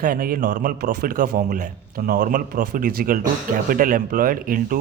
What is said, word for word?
है ना, ये नॉर्मल प्रॉफिट का फॉर्मूला है। तो normal profit is equal to capital employed into